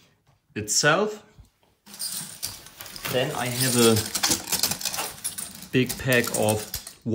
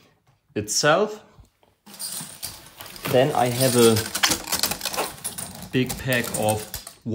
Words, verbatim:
itself. Then I have a big pack of